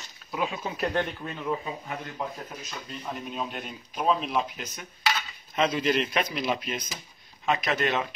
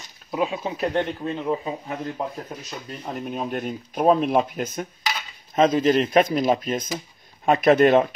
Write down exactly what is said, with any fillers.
نروح لكم كذلك وين نروحوا هذو لي باركيات اللي شابين الومنيوم دايرين ثلاثة من لا بياس، هذو دايرين ثلاثة من لا بياس، هكا دايره